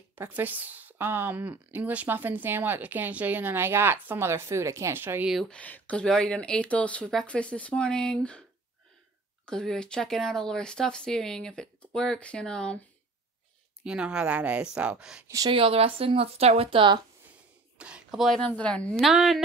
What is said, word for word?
breakfast um, English muffin sandwich. I can't show you. And then I got some other food. I can't show you because we already done ate those for breakfast this morning. Because we were checking out all of our stuff, seeing if it works, you know. You know how that is. So, I can show you all the rest of them. Let's start with the couple items that are non